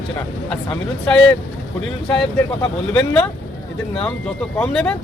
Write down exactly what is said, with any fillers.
আর সামিরুল সাহেব, খলিলুর সাহেবদের কথা বলবেন না, এদের নাম যত কম নেবেন